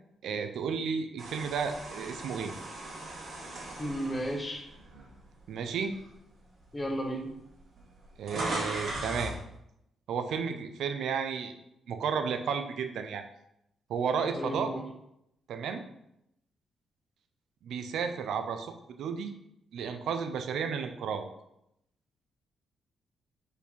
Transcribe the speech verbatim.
آه، تقول لي الفيلم ده اسمه ايه. ماشي. ماشي. يلا بينا. آه، تمام. هو فيلم فيلم يعني مقرب للقلب جدا يعني. هو رائد فضاء. مم. تمام. بيسافر عبر ثقب دودي لإنقاذ البشرية من الانقراض.